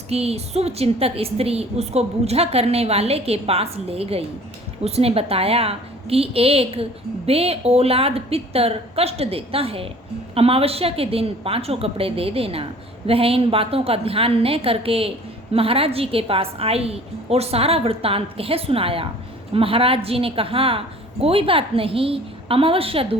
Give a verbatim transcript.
की शुभ चिंतक स्त्री उसको बूझा करने वाले के पास ले गई। उसने बताया कि एक बेऔलाद पितर कष्ट देता है, अमावस्या के दिन पांचों कपड़े दे देना। वह इन बातों का ध्यान न करके महाराज जी के पास आई और सारा वृत्तांत कह सुनाया। महाराज जी ने कहा, कोई बात नहीं, अमावस्या दूर